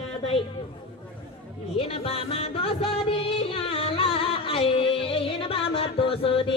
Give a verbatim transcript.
Ina ba ma doso di ala ai ina ba ma doso di